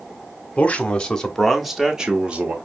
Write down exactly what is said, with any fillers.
Motionless as a bronze statue was the